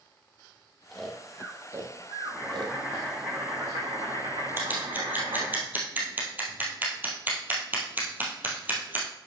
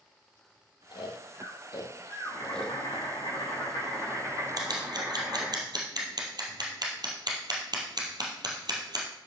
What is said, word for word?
(no speech)